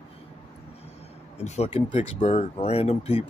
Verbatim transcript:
in fucking Pittsburgh, random people